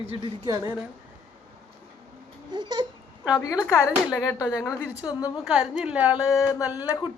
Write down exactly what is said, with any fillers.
അബികള് കരഞ്ഞില്ല കേട്ടോ, ഞങ്ങൾ തിരിച്ചു വന്നപ്പോ കരഞ്ഞില്ല. ആള് നല്ല കുട്ടി.